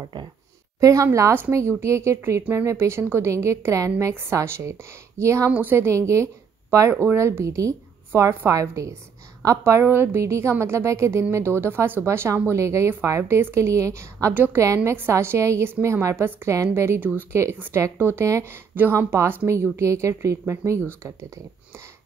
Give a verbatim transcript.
होता है। फिर हम लास्ट में यूटीआई के ट्रीटमेंट में पेशेंट को देंगे क्रैनमैक्स साशेट। ये हम उसे देंगे पर oral BD for five days. अब पर ओरल बीडी का मतलब है कि दिन में दो दफ़ा सुबह शाम वो लेगा, ये फाइव डेज़ के लिए। अब जो क्रैनमैक्स साशे है इसमें हमारे पास क्रैनबेरी जूस के एक्सट्रैक्ट होते हैं जो हम पास में यूटीआई के ट्रीटमेंट में यूज़ करते थे।